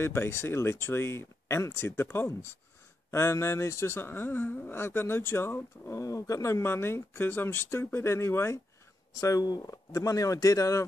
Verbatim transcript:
It basically literally emptied the ponds. And then it's just like, oh, I've got no job, oh, I've got no money, because I'm stupid anyway. So the money I did have